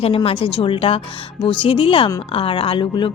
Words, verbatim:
এখানে মাছের ঝোলটা বসিয়ে দিলাম আর আলুগুলো